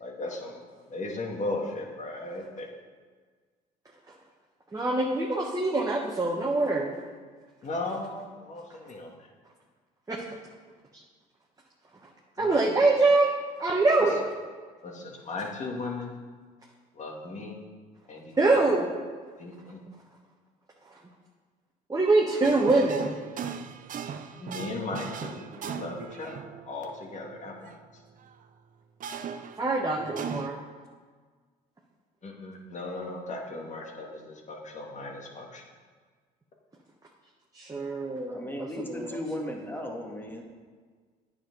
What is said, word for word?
Like, that's some amazing bullshit right there. No, I mean, we gonna see you on the episode, no worry. No, you won't see me on there. I'm like, hey, Jay, I knew it. Listen, my two women love me and you. Who? What do you mean two women? Me and Mike love each other all together at once. Alright, Doctor Umar. Mm-mm. No, no, no. Doctor Umar stuff is dysfunctional. Mine is functional. Sure. I mean, at least the two women know. I mean,